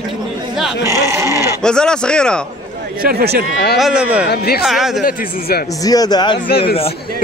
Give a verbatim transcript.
مازالها صغيره. شرفه شرفه. لا لا عادي. زياده عاد زياده.